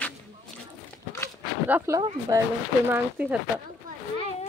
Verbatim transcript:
रख लो बैग में, फिर मांगती है तो